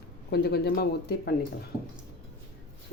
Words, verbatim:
கொஞ்சம் கொஞ்சமாக ஊற்றி பண்ணிக்கலாம்.